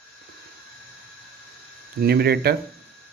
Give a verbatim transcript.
numerator